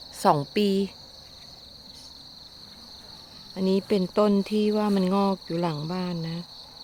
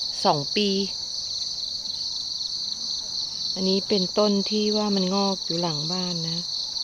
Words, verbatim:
สองปีอันนี้เป็นต้นที่ว่ามันงอกอยู่หลังบ้านนะ